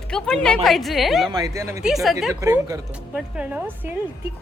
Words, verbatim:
पण नाही पाहिजे. तुला माहिती आहे ना मी तिच्यावर किती प्रेम करतो. बट प्रणव स्टिल ती